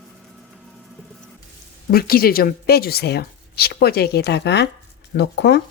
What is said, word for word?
물기를 좀 빼주세요. 식보제기에다가 놓고